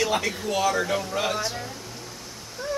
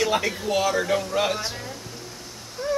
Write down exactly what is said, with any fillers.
Like water, don't rush.